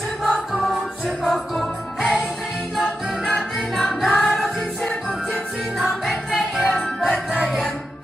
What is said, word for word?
Przy boku, przy boku, hej, wyjdą dyna, dyna, narodził się Bóg dziecina, Betlejem, Betlejem.